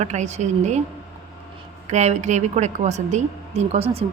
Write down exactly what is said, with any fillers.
Try చేయండి. Gravy gravy కూడా ఎక్కువ వస్తుంది. దీనికోసం సింపుల్